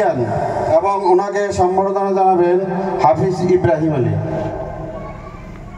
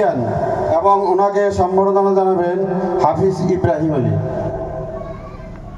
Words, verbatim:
এবং ওনাকে সম্বর্ধনা জানাবেন হাফিজ ইব্রাহিম আলী।